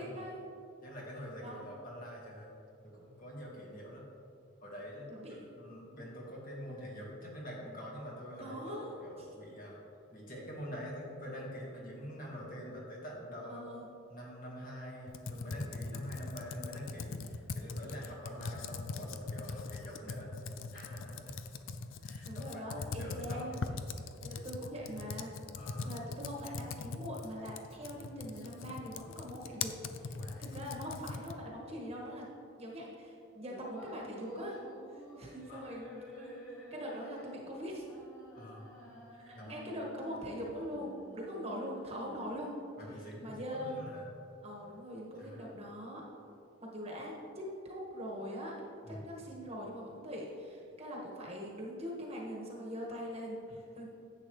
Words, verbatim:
Nhất là cái thời thầy của học online chẳng hạn, mình cũng có nhiều kỷ niệm lắm. Hồi đấy Bị bên tôi có cái môn thể dục, chắc bên này cũng có, nhưng mà tôi Có bị à, bị trễ cái môn đấy. Tôi cũng phải đăng ký vào những năm đầu tiên, và tới tận đầu Ờ năm năm hai tôi mới đăng ký, năm hai năm ba tôi mới đăng ký. Thì lúc đấy là học online xong còn kiểu thể dục nữa. Đúng rồi đó, y chang tôi cũng vậy mà. Mà tôi không phải là đánh muộn, mà là theo chương trình là ba mình vẫn còn môn thể dục. Thực ra là nó không phải nó không phải là bóng chuyền gì đâu, nó là giống như giờ tập một cái bài thể dục á. Xong rồi cái đợt đó là tôi bị Covid, Ờ, đó. ngay cái đợt có môn thể dục đó luôn, đứng không nổi luôn, thở không nổi luôn. Bạn bị dính Mà Covid dơ nữa là Ờ đúng rồi, dùng Covid đợt đó. Mặc dù đã chích thuốc rồi á, chắc vaccine rồi nhưng mà vẫn bị. Cái là cũng phải đứng trước cái màn hình xong rồi giơ tay lên.